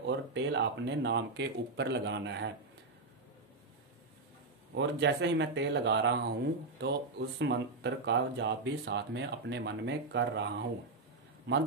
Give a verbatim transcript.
और टेल आपने नाम के ऊपर लगाना है। और जैसे ही मैं टेल लगा रहा हूँ तो उस मंत्र का जाप भी साथ में अपने मन में कर रहा हूँ।